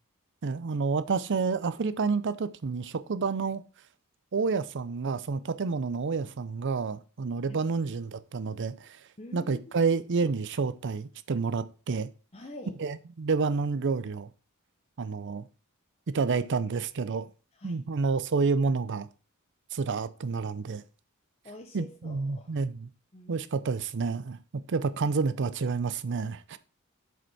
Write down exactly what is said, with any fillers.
え、あの、私、アフリカにいた時に職場の大家さんが、その建物の大家さんが、あの、レバはい。ノン人だったので、うなんか一ん。回家に招待してもらって、はい。で、レバノン料理を、あの、いただいたんですけど、うはい。んあの、そういうものがずらーっと並んで、い美味しうんそね、う。う美味しかったん。ですね。やっぱ缶詰とは違いますね。